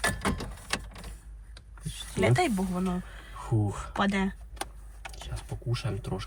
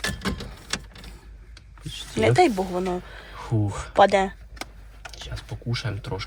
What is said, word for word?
Не дай Бог воно Фух. впаде. Зараз покушаємо трошки.